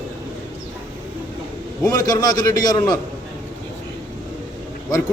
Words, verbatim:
భూమన కరుణాకర్ రెడ్డి గారు ఉన్నారు. వారి